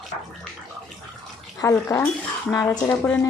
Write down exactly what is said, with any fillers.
হালকা নাড়াচাড়া করে নেব।